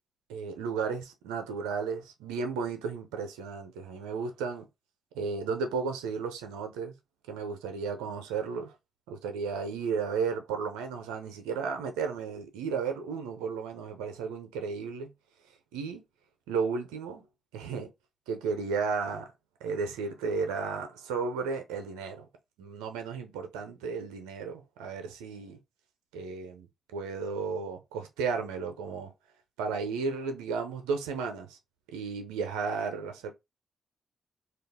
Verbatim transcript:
eh, lugares naturales bien bonitos, impresionantes. A mí me gustan, eh, ¿dónde puedo conseguir los cenotes? Que me gustaría conocerlos. Me gustaría ir a ver por lo menos, o sea, ni siquiera meterme, ir a ver uno por lo menos, me parece algo increíble. Y lo último eh, que quería eh, decirte era sobre el dinero. No menos importante, el dinero. A ver si eh, puedo costeármelo como para ir, digamos, dos semanas y viajar, hacer